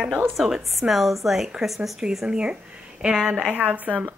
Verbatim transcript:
candles, so it smells like Christmas trees in here. And I have some